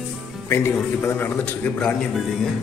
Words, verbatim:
Painting work இப்போ தான் நடந்துட்டுருக்கு. Brand new building.